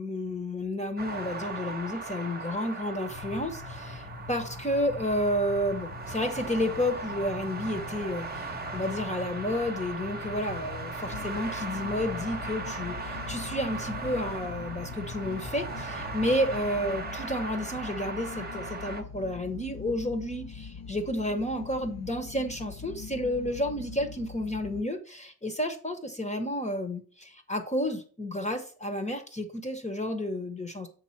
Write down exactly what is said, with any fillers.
Mon mon amour, on va dire, de la musique, ça a une grande, grande influence parce que, heu, bon, c'est vrai que c'était l'époque où le R&B était, heu, on va dire, à la mode et donc voilà, heu, forcément qui dit mode dit que tu tu suis un petit peu, hein, heu, bah, ce que tout le monde fait. Mais, heu, tout en grandissant, j'ai gardé cet cet amour pour le R&B. Aujourd'hui, j'écoute vraiment encore d'anciennes chansons. C'est le le genre musical qui me convient le mieux et ça, je pense que c'est vraiment, hem, à cause ou grâce à ma mère qui écoutait ce genre de de chansons.